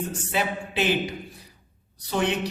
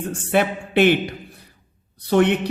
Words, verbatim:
septate. सो so, ये